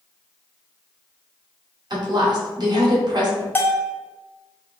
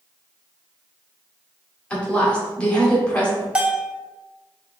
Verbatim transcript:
At last, they had it present.